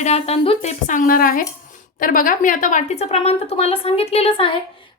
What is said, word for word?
डाळ तांदूळ ते सांगणार आहे. तर बघा, मी आता वाटीचं प्रमाण तर तुम्हाला सांगितलेलंच आहे.